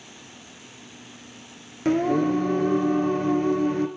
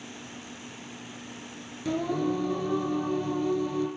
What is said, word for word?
(no speech)